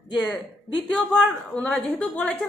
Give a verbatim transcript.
যে দ্বিতীয়বার ওনারা যেহেতু বলেছেন